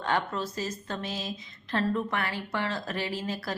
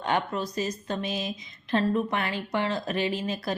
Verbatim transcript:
આ પ્રોસેસ તમે ઠંડુ પાણી પણ રેડીને કરી